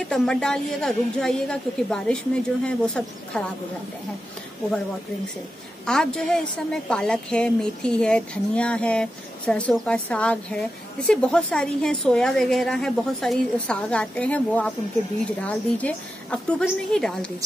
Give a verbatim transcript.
तब मत डालिएगा, रुक जाइएगा, क्योंकि बारिश में जो है वो सब खराब हो जाते हैं ओवर वाटरिंग से। आप जो है इस समय पालक है, मेथी है, धनिया है, सरसों का साग है, जैसे बहुत सारी हैं, सोया वगैरह है, बहुत सारी साग आते हैं, वो आप उनके बीज डाल दीजिए, अक्टूबर में ही डाल दीजिए।